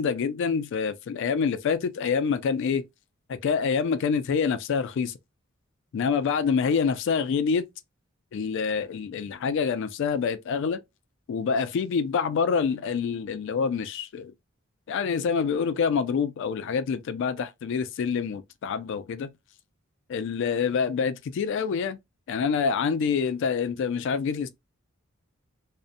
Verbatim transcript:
جامده جدا في في الايام اللي فاتت، ايام ما كان ايه، أكا- ايام ما كانت هي نفسها رخيصه. انما بعد ما هي نفسها غليت، ال- ال- الحاجه نفسها بقت اغلى. وبقى في بيتباع بره ال- ال- اللي هو مش، يعني زي ما بيقولوا كده مضروب، او الحاجات اللي بتتباع تحت بير السلم وبتتعبى وكده. ال- بق- بقت كتير قوي يعني. يعني انا عندي، انت انت مش عارف جيت لي